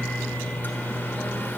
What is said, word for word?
(no speech)